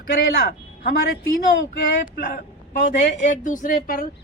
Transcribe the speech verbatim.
करेला, हमारे तीनों के पौधे एक दूसरे पर